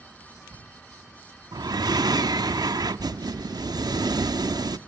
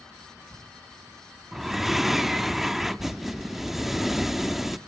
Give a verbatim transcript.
(no speech)